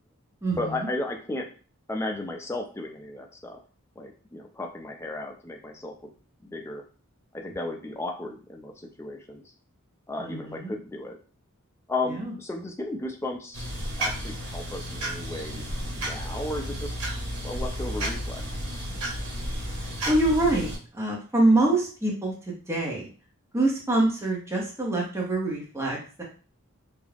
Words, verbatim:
Mm-hmm. But I, I, I can't imagine myself doing any of that stuff, like, you know, puffing my hair out to make myself look bigger. I think that would be awkward in most situations, uh, mm-hmm. even if I couldn't do it. Um, yeah. So does getting goosebumps actually help us in any way now, or is it just a leftover reflex? Well, you're right. Uh, for most people today, goosebumps are just a leftover reflex